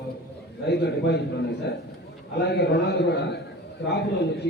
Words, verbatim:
రైతులు డిపాజిట్ ఉన్నాయి సార్. అలాగే రుణాలు కూడా క్రాప్ లోన్